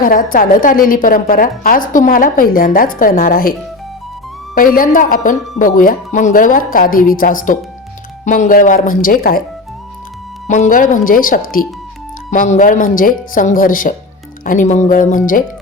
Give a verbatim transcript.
घरात चालत आलेली परंपरा आज तुम्हाला पहिल्यांदाच कळणार आहे। पहिल्यांदा आपण बघूया मंगळवार का देवीचा असतो। मंगळवार म्हणजे काय? मंगळ म्हणजे शक्ती, मंगळ म्हणजे संघर्ष आणि मंगळ म्हणजे